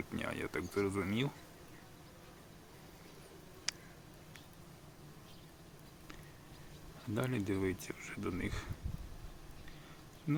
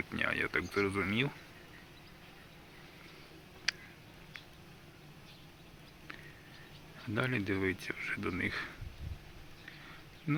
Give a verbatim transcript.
дня, я так зрозумів. Далі дивиться вже до них.